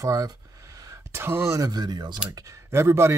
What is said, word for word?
five. A ton of videos. Like everybody